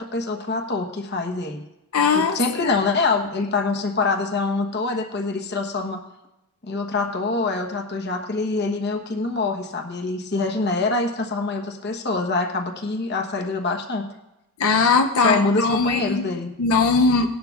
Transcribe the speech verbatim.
pessoa que é o ator que faz ele. Ah, sempre não, né? Ele tá umas temporadas é um ator, aí depois ele se transforma em outro ator, é outro ator já, porque ele, ele meio que não morre, sabe? Ele se regenera e se transforma em outras pessoas. Aí acaba que a série dura bastante. Ah, tá. Só muda os companheiros dele. Não,